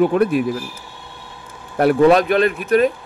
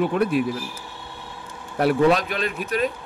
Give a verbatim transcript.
করে দিয়ে দেবেন। তাহলে গোলাপ জলের ভিতরে